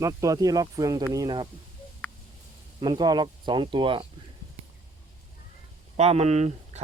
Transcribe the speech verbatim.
น็อตตัวที่ล็อกเฟืองตัวนี้นะครับมันก็ล็อกสองตัวว่ามัน